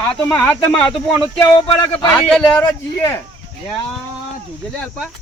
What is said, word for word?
આ તો માં હાથ માં તો પોણો કેવો પડે કે ભાઈ આ લેરો જીએ યા જોજે લે અલ્પા